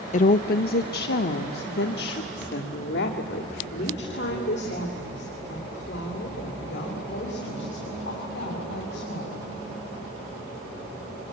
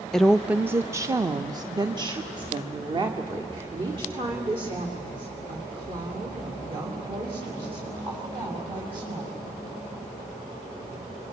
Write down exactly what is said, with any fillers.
It opens its shelves, then shuts them rapidly, and each time this happens, a cloud of young oysters is puffed out like smoke.